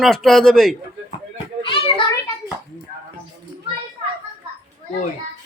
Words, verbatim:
নষ্ট হয়ে যাবে।